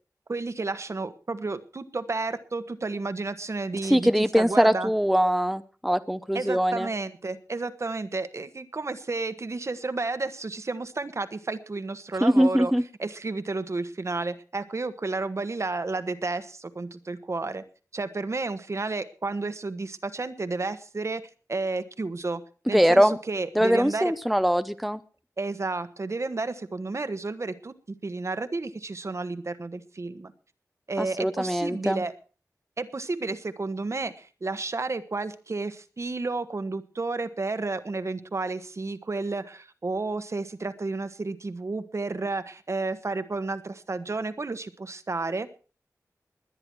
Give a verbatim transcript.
Quelli che lasciano proprio tutto aperto, tutto all'immaginazione di Sì, che di chi devi sta pensare a guarda tu a alla conclusione. Esattamente, esattamente. È è come se ti dicessero: "Beh, adesso ci siamo stancati, fai tu il nostro lavoro e scrivitelo tu il finale." Ecco, io quella roba lì la la detesto con tutto il cuore. Cioè, per me un finale, quando è soddisfacente, deve essere, ehm, chiuso, nel senso Vero, che deve devi avere un andare senso, una logica. Esatto, e devi andare secondo me a risolvere tutti i fili narrativi che ci sono all'interno del film. Ehm, è Assolutamente. possibile è possibile secondo me lasciare qualche filo conduttore per un eventuale sequel o se si tratta di una serie T V per, ehm, fare poi un'altra stagione, quello ci può stare